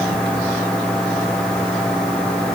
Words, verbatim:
(no speech)